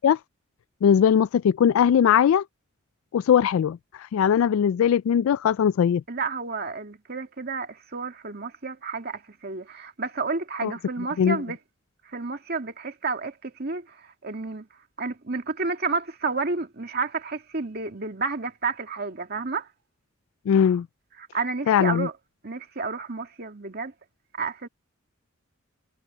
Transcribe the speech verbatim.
المصيف بالنسبة لي المصيف يكون أهلي معايا وصور حلوة. يعني أنا بالنسبة لي الاتنين دول خلاص أنا صيفت. لأ هو ال كده، كده الصور في المصيف حاجة أساسية، بس هاقول لِك حاجة، آه، في بتبقى المصيف جميلة. بت في المصيف بتحسّي أوقات كتير إن أن من كتر ما أنتِ عمّالة تتصوّري مش عارفة تحسّي ب بالبهجة بتاعة الحاجة، فاهمة؟ إمم، أنا نِفْسي فعلًا. أرو نِفْسي أروح مصيف بجد، أقفل